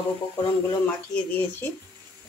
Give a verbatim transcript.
উপকরণগুলো মাখিয়ে দিয়েছি।